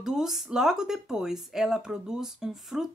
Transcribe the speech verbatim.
Logo depois, ela produz um fruto